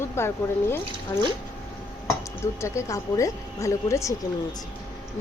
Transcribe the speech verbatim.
দুধ বার করে নিয়ে আমি দুধটাকে কাপড়ে ভালো করে ছেঁকে নিয়েছি।